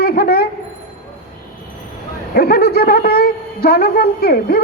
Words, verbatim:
এখানে এখানে যেভাবে জনগণকে